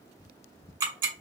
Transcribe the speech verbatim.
(no speech)